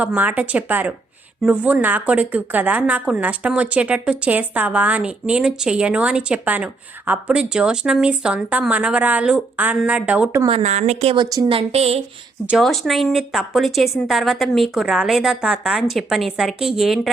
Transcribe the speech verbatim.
ఒక మాట చెప్పారు, నువ్వు నా కొడుకు కదా, నాకు నష్టం వచ్చేటట్టు చేస్తావా అని. నేను చెయ్యను అని చెప్పాను. అప్పుడు జోష్న మీ సొంత మనవరాలు అన్న డౌట్ మా నాన్నకే వచ్చిందంటే జోష్న ఇన్ని తప్పులు చేసిన తర్వాత మీకు రాలేదా తాత అని చెప్పనేసరికి ఏంట్రా